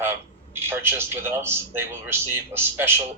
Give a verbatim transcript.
um, purchased with us, they will receive a special